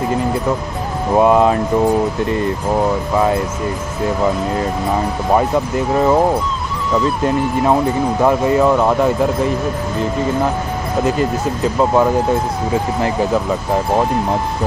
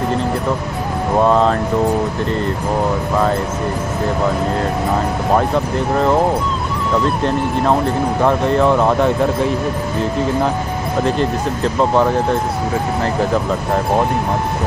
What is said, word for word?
beginning के तो one two three four five six seven eight nine. तो भाई साहब देख रहे हो कभी टेन की गिना हूँ लेकिन उधर गई है और आधा इधर गई है। देखिए कितना, और देखिए जिससे डिब्बा पारा जाता है वैसे सूरज कितना ही गजब लगता है, बहुत ही मस्त।